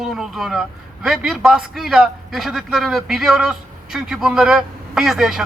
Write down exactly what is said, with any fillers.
bulunulduğunu ve bir baskıyla yaşadıklarını biliyoruz. Çünkü bunları biz de yaşadık.